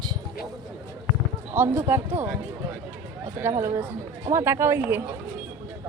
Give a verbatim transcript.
অন্ধকার তো অতটা ভালো বলেছেন। আমার তাকাও দিকে